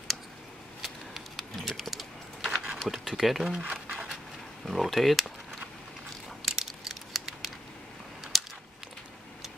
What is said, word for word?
you put it together and rotate.